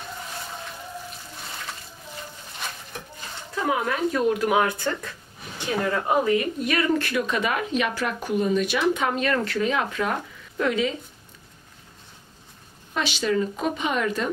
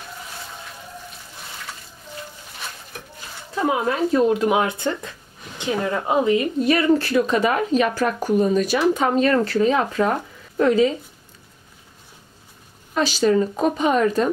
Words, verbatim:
Tamamen yoğurdum artık. Kenara alayım. Yarım kilo kadar yaprak kullanacağım. Tam yarım kilo yaprağı böyle başlarını kopardım.